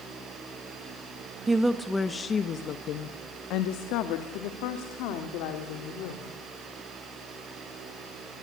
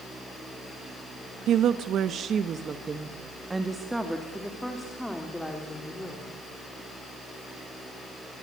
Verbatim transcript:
He looked where she was looking and discovered for the first time that I was in the room.